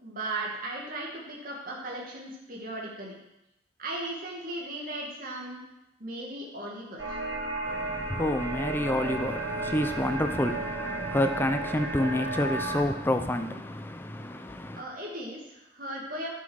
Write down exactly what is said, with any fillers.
but I try to pick up a collections periodically. I recently reread some Mary Oliver. Oh, Mary Oliver. She is wonderful. Her connection to nature is so profound. Uh, it is her poetry